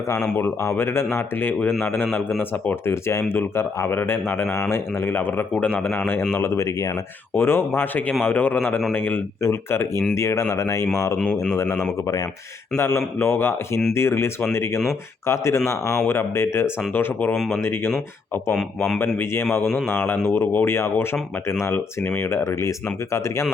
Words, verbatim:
കാണുമ്പോൾ അവരുടെ നാട്ടിലെ ഒരു നടന് നൽകുന്ന സപ്പോർട്ട് തീർച്ചയായും ദുൽഖർ അവരുടെ നടനാണ് എന്നല്ലെങ്കിൽ അവരുടെ കൂടെ നടനാണ് എന്നുള്ളത് വരികയാണ്. ഓരോ ഭാഷയ്ക്കും അവരവരുടെ നടനുണ്ടെങ്കിൽ ദുൽഖർ ഇന്ത്യയുടെ നടനായി മാറുന്നു എന്ന് തന്നെ നമുക്ക് പറയാം. എന്തായാലും ലോക ഹിന്ദി റിലീസ് വന്നിരിക്കുന്നു. കാത്തിരുന്ന ആ ഒരു അപ്ഡേറ്റ് സന്തോഷപൂർവ്വം വന്നിരിക്കുന്നു. ഒപ്പം വമ്പൻ വിജയമാകുന്നു. നാളെ നൂറ് കോടി ആഘോഷം, മറ്റന്നാൾ സിനിമയുടെ റിലീസ്. നമുക്ക് കാത്തിരിക്കാം.